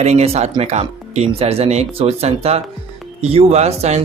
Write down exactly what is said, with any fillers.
करेंगे साथ में काम। टीम सर्जन एक सोच संस्था युवा साइंस